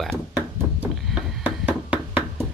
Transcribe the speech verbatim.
bạn.